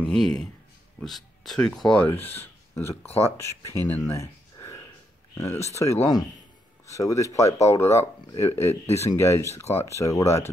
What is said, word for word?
here was too close. There's a clutch pin in there. And it was too long. So with this plate bolted up, it, it disengaged the clutch. So what I had to